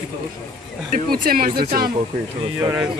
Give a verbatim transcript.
Три puce možda tamo.